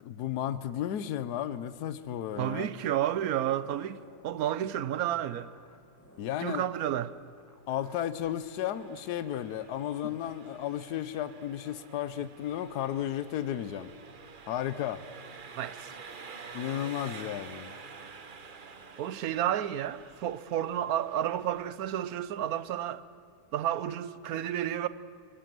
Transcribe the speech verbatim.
Bu mantıklı bir şey mi abi? Ne saçma oluyor ya. Tabii ki abi ya. Tabii ki. Oğlum dalga geçiyorum. O ne lan öyle? Kimi Yani kandırıyorlar? altı ay çalışacağım şey böyle Amazon'dan alışveriş yaptım bir şey sipariş ettiğim zaman kargo ücreti ödemeyeceğim. Harika. Nice. İnanılmaz yani. O şey daha iyi ya. Fo- Ford'un a- araba fabrikasında çalışıyorsun. Adam sana daha ucuz kredi veriyor ve